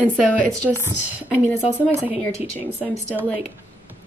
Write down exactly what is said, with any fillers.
And so it's just, I mean, it's also my second year teaching, so I'm still like